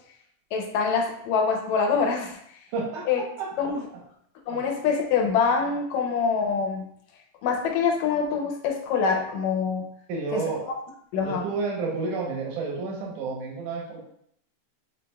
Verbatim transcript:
están las guaguas voladoras, eh, como, como una especie de van como más pequeñas que un autobús escolar, como Sí, que son yo, los yo estuve en República Dominicana, o sea, yo estuve en Santo Domingo una vez